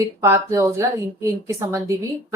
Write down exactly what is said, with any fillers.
with पाक जो ink के संबंधी भी